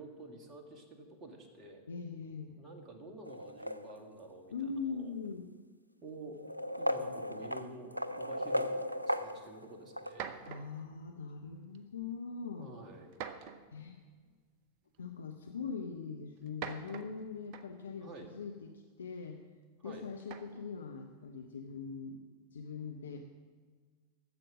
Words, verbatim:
とリサーチしてるとこでして、えー、何かどんなものが需要があるんだろうみたいなものを今なんかこういろいろ幅広く探してるとこですね。ああ、なるほど。はい。なんかすごいですね。自分でやっぱりキャリアがついてきて、はい、で最終的にはやっぱり自分自分で